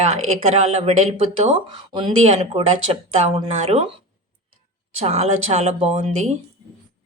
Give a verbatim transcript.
ఎకరాల వెడల్పుతో ఉంది అని కూడా చెప్తా ఉన్నారు. చాలా చాలా బాగుంది.